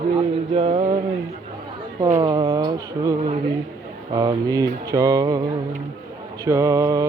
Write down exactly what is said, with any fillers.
যাই পাশরি আমি চ চ